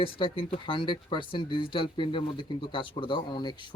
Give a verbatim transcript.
ড্রেসটা কিন্তু hundred percent digital প্রিন্টের মধ্যে কিন্তু কাজ করে দাও, অনেক